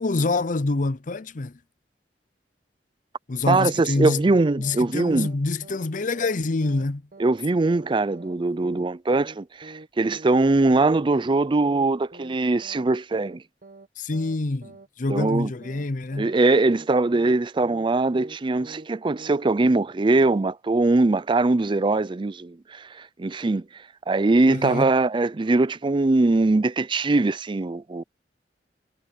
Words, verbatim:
Os ovos do One Punch Man, os Cara, ovos que essas- tem, eu diz, vi um, diz que eu tem vi uns, um, diz que tem uns bem legaisinhos, né? eu vi um, cara, do, do, do, do One Punch Man, que eles estão lá no dojo do, daquele Silver Fang. Sim, jogando Então, videogame, né? é, eles estavam eles estavam lá, daí tinha, não sei o que aconteceu, que alguém morreu, matou um, mataram um dos heróis ali, os, enfim. Aí Aham. tava, é, virou tipo um detetive, assim, o,